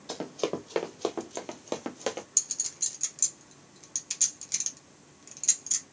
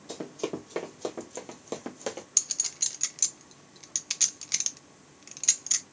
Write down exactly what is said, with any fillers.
(no speech)